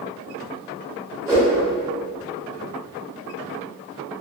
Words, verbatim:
(no speech)